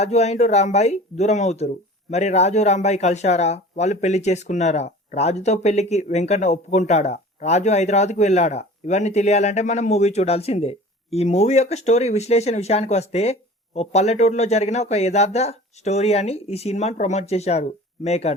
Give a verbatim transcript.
రాజు and Rambai దూరం అవుతారు. మరి రాజు రాంబాయి కలిశారా? వాళ్ళు పెళ్లి చేసుకున్నారా? రాజుతో పెళ్లికి వెంకన్న ఒప్పుకుంటాడా? రాజు హైదరాబాద్కు వెళ్ళాడా? ఇవన్నీ తెలియాలంటే మనం మూవీ చూడాల్సిందే. ఈ మూవీ యొక్క స్టోరీ విశ్లేషణ విషయానికి వస్తే, ఓ పల్లెటూరులో జరిగిన ఒక యథార్థ స్టోరీ అని ఈ సినిమాను ప్రమోట్ చేశారు మేకర్.